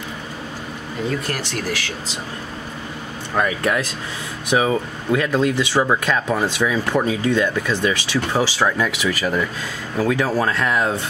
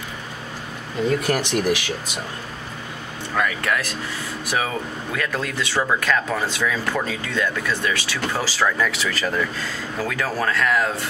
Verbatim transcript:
And you can't see this shit, so. Alright guys, so we had to leave this rubber cap on. It's very important you do that because there's two posts right next to each other. And we don't want to have